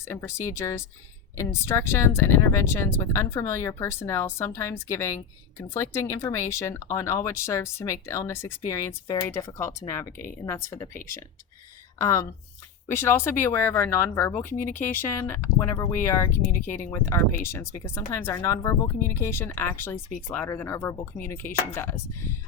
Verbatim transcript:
and procedures, instructions, and interventions with unfamiliar personnel, sometimes giving conflicting information on all which serves to make the illness experience very difficult to navigate, and that's for the patient. Um, we should also be aware of our nonverbal communication whenever we are communicating with our patients, because sometimes our nonverbal communication actually speaks louder than our verbal communication does.